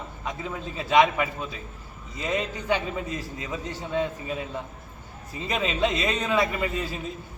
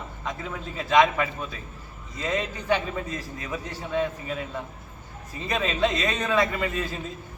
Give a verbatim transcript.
అగ్రిమెంట్లు ఇంకా జారి పడిపోతాయి. ఏఐటీసీ అగ్రిమెంట్ చేసింది ఎవరు చేసినారా? సింగరేణిలో సింగరేణిలో ఏ యూనియన్ అగ్రిమెంట్ చేసింది?